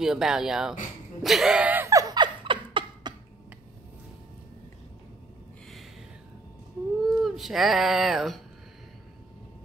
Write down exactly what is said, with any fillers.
about, y'all. Ooh, child.